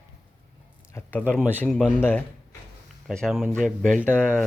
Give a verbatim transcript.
आत्ता तर मशीन बंद आहे. कशा म्हणजे बेल्ट